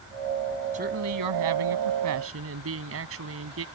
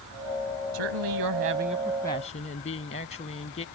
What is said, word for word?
Certainly, you're having a profession and being actually engaged